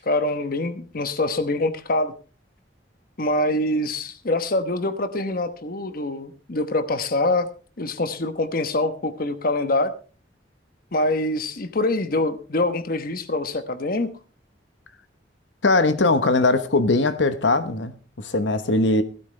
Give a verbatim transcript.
Cara, um bem, uma situação bem complicada. Mas, graças a Deus, deu para terminar tudo, deu para passar. Eles conseguiram compensar um pouco ali o calendário. Mas, e por aí, deu, deu algum prejuízo para você acadêmico? Cara, então, o calendário ficou bem apertado, né? O semestre ele